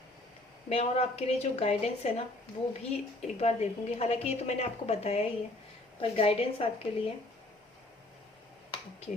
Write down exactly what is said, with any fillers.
मैं और आपके लिए जो गाइडेंस है ना वो भी एक बार देखूंगी। हालांकि ये तो मैंने आपको बताया ही है, पर गाइडेंस आपके लिए। ओके